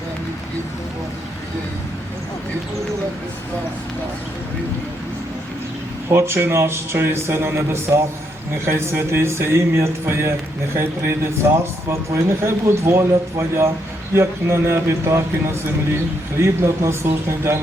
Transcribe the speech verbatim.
Отче наш, що єси на небесах, нехай святиться ім'я Твоє, нехай прийде царство Твоє, нехай буде воля Твоя, як на небі, так і на землі. Хліб наш насущний дай